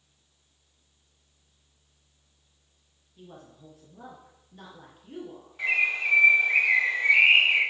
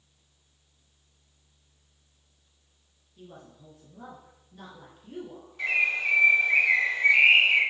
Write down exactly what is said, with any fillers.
He wasn't a wholesome lover, not like you are.